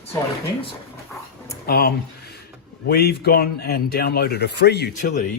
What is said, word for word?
side of things. Um, we've gone and downloaded a free utility